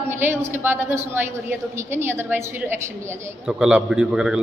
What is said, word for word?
मिले उसके बाद अगर सुनवाई हो रही है तो ठीक है, नहीं अदरवाइज फिर एक्शन लिया जाएगा। तो कल आप वीडियो वगैरह